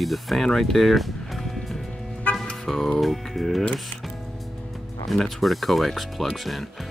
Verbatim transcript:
The fan right there. Focus. And that's where the coax plugs in.